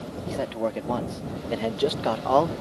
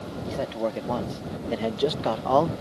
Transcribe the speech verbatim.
He set to work at once, and had just got all